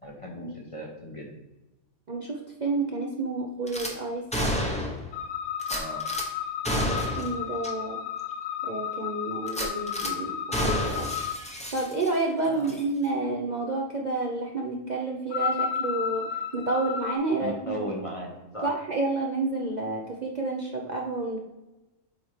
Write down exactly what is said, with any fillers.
أنا باحب المسلسلات أكتر جدًا. أنا شُفت فيلم كان اسمه Full Red Eyes. آه. الفيلم ده آآ كان جميل. طَب إيه رأيك بقى بما إن الموضوع كده اللي إحنا بنتكلّم فيه ده شكله مطوِّل معانا، إيه رأيك مطوِّل معانا، صح. صح، يالّا ننزل كافيه كده نشرب قهوة ون